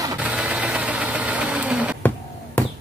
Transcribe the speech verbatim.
(no speech)